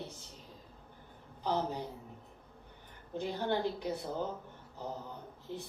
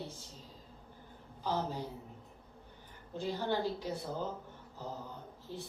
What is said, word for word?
아멘. 우리 하나님께서 어, 이